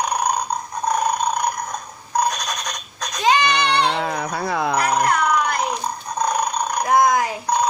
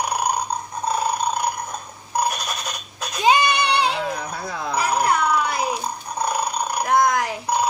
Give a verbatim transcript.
Yeah. À, thắng rồi. Thắng rồi. Rồi.